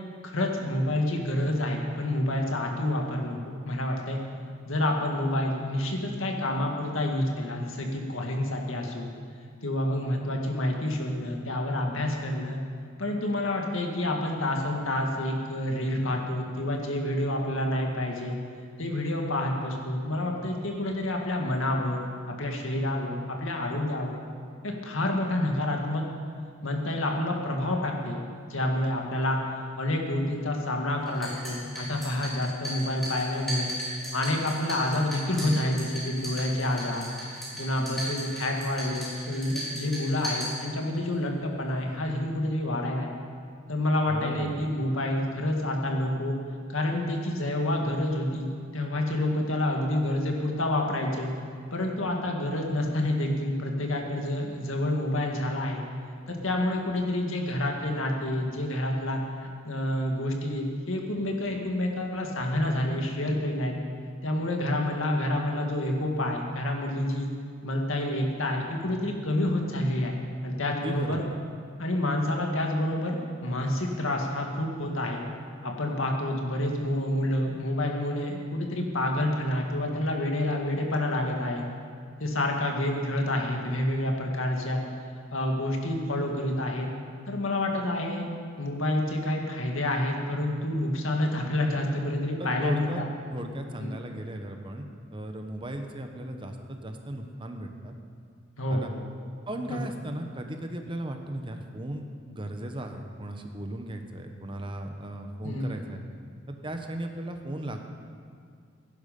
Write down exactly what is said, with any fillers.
खरंच मोबाईलची गरज आहे, पण मोबाईलचा अतिवापर नको. मला वाटतंय जर आपण मोबाईल निश्चितच काही कामापुरता यूज केला, जसं की कॉलिंगसाठी असू किंवा मग महत्त्वाची माहिती शोधणं, त्यावर अभ्यास करणं. परंतु मला वाटतंय की आपण तासंतास एक रील पाहतो किंवा जे व्हिडिओ आपल्याला नाही पाहिजे, ते व्हिडिओ पाहत बसतो. मला वाटतंय ते कुठेतरी आपल्या मनावर, आपल्या शरीरावर, आपल्या आरोग्यावर एक फार मोठा नकारात्मक म्हणता येईल आपला प्रभाव टाकते. ज्यामुळे आपल्याला अनेक गोष्टींचा सामना करावा लागतो. आता पहा जास्त मोबाईल पाहिल्यामुळे अनेक आपल्याला आजार देखील होत आहेत. जसे की डोळ्याचे आजार, पुन्हा बसून फॅट वाढणे, अं, जे मुलं आहेत त्यांच्यामध्ये जो लठ्ठपणा आहे हा देखील कुठेतरी वाढायला आहे. तर मला वाटायलंय की मोबाईल खरंच आता नको. कारण त्याची जेव्हा गरज होती तेव्हाचे लोक त्याला अगदी गरजेपुरता वापरायचे. परंतु आता गरज नसताना देखील प्रत्येकाकडे ज जवळ मोबाईल झाला आहे. तर त्यामुळे कुठेतरी जे घरातले नाते, जे घरातला अ, गोष्टी हे एकूणमेक एकमेकांना सांगेना झाले, शेअर करीत नाहीत. त्यामुळे घरामधला घरामधला जो एकोपा आहे, घरामधली जी म्हणता येईल एकता आहे, ही कुठेतरी कमी होत चालली आहे. आणि अगदी त्याचबरोबर खरं. आणि माणसाला त्याचबरोबर मानसिक त्रास हा खूप होत आहे. आपण पाहतोच बरेच मु मुलं मोबाईलमुळे कुठेतरी पागलपणा किंवा त्यांना वेडेला वेडेपणा लागत आहे. ते सारखा गेम खेळत आहेत, वेगवेगळ्या प्रकारच्या अ, गोष्टी फॉलो करीत आहेत. तर मला वाटत आहे मोबाईलचे काही फायदे आहेत, परंतु नुकसानच आपल्याला जास्त कुठेतरी तर पाहायला थोडक्यात मिळतात. थोडक्यात सांगायला गेले अगर आपण, तर मोबाईलचे आपल्याला जास्तीत जास्त नुकसान भेटतात. हो, है ना? पण काय अगदी. असतं ना, कधी-कधी आपल्याला वाटतं ना, की यार फोन गरजेचा आहे. कोणाशी बोलून घ्यायचं आहे, कोणाला अ, फोन हं. करायचा आहे. तर त्या क्षणी आपल्याला फोन लागतो.